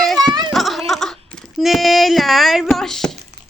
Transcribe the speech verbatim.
Aa, aa, neler var?